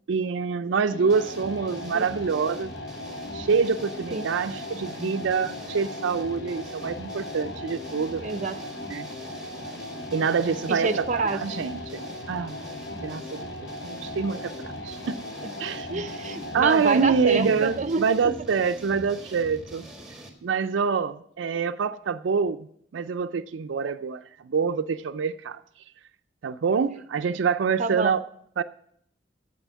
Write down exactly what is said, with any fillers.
E nós duas somos maravilhosas, cheias de Sim. oportunidade, cheias de vida, cheias de saúde, isso é o mais importante de tudo, Exato. né. E nada disso E vai cheia de atrapalhar a coragem. gente. Ah, graças a Deus, a gente tem muita coragem. Não, Ai, vai dar amiga, certo. vai dar certo, vai dar certo. Mas, ó, é, o papo tá bom, mas eu vou ter que ir embora agora, tá bom? Eu vou ter que ir ao mercado, tá bom? A gente vai Tá conversando, bom. vai